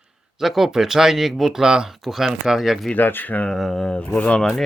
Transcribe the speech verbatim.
Zakupy. Czajnik, butla, kuchenka, jak widać, e, złożona nie